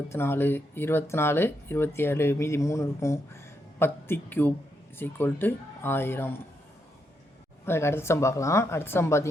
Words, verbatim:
இருபத்தி நாலு இருபத்தி நாலு இருபத்தி ஏழு மீதி மூணு இருக்கும். பத்து கியூப் இஸ் ஈக்குவல் டு ஆயிரம். அதுக்கு அடுத்த சம் பார்க்கலாம். அடுத்த சம் பார்த்திங்கன்னா